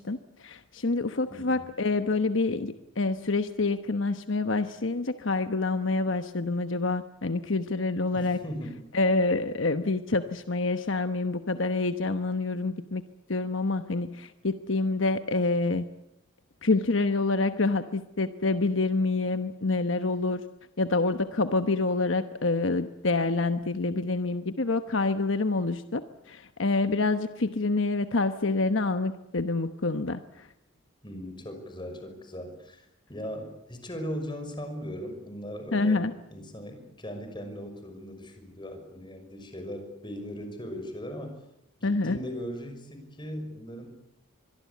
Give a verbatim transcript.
Şimdi ufak ufak e, böyle bir e, süreçte yakınlaşmaya başlayınca kaygılanmaya başladım. Acaba hani kültürel olarak e, e, bir çatışma yaşar mıyım? Bu kadar heyecanlanıyorum, gitmek istiyorum ama hani gittiğimde e, kültürel olarak rahat hissedebilir miyim? Neler olur? Ya da orada kaba biri olarak e, değerlendirilebilir miyim gibi böyle kaygılarım oluştu. E, birazcık fikrini ve tavsiyelerini almak istedim bu konuda. Hmm, çok güzel, çok güzel. Ya hiç öyle olacağını sanmıyorum. Bunlar öyle insana kendi kendine oturduğunda düşündüğü, aklına geldiği şeyler, beyin üretiyor öyle şeyler ama gittiğinde göreceksin ki bunların